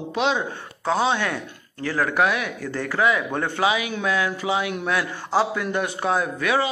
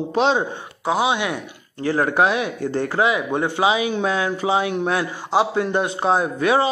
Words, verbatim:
ऊपर कहाँ है? ये लड़का है, ये देख रहा है, बोले flying man, flying man up in the sky, where